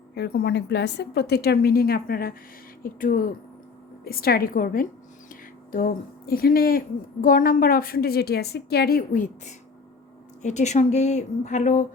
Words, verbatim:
এরকম অনেকগুলো আছে, প্রত্যেকটার মিনিং আপনারা একটু স্টাডি করবেন। তো এখানে গ নাম্বার অপশনটি যেটি আছে ক্যারি উইথ, এটির সঙ্গেই ভালো